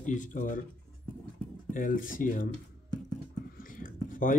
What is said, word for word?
is our L C M. five